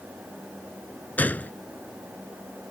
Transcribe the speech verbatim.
(no speech)